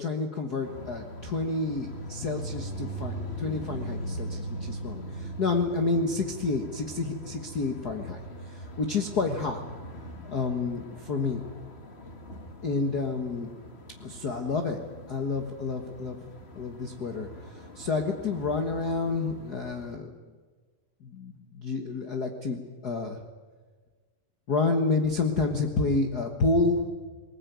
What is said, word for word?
trying to convert uh, twenty Celsius to twenty Fahrenheit to Celsius, which is wrong. No, I'm, I mean sixty-eight, sixty, sixty-eight Fahrenheit, which is quite hot um, for me. And um, so I love it. I love, I love, I love, I love this weather. So I get to run around. Uh, I like to uh, run. Maybe sometimes I play uh, pool.